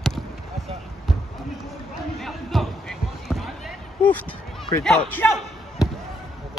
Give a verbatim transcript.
Oef, great touch.